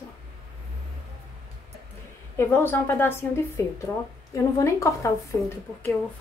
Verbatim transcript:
Eu vou usar um pedacinho de feltro, ó. Eu não vou nem cortar o feltro, porque eu vou